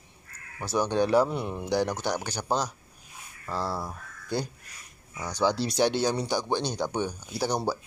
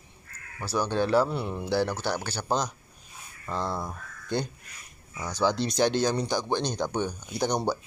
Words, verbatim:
Masukkan ke dalam dan aku tak nak pakai capang lah. ha, Okay ha, sebab nanti mesti ada yang minta aku buat ni. Tak apa, kita akan buat